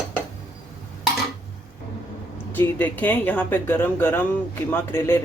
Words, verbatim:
जी देखें यहाँ पे गरम गरम कीमा करेले